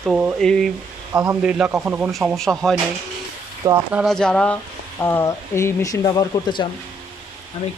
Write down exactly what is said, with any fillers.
তো এই আলহামদুলিল্লাহ কখনো কোনো সমস্যা হয় নাই। তো আপনারা যারা এই মেশিন ব্যবহার করতে চান, আমি